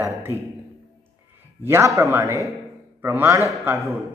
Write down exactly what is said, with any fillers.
विद्यार्थी या प्रमाणे प्रमाण काढून